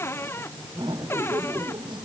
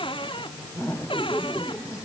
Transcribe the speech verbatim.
(no speech)